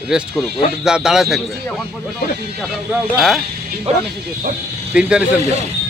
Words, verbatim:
Rest করুক, ওই দাঁড়ায় থাকবে। হ্যাঁ তিনটা নিছেন বেশি।